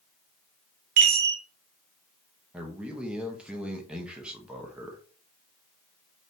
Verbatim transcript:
I really am feeling anxious about her.